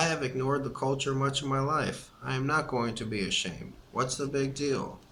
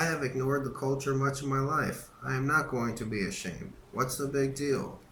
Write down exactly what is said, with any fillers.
I have ignored the culture much of my life. I am not going to be ashamed. What's the big deal?